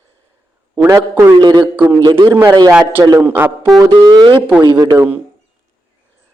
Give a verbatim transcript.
உனக்குள் இருக்கும் எதிர்மறை ஆற்றலும் அப்போதே போய்விடும்.